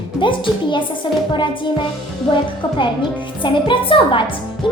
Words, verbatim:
Bez G P S a sobie poradzimy, bo jak Kopernik chcemy pracować.